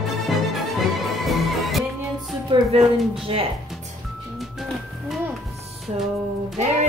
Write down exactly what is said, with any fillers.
Minion Super Villain Jet. So very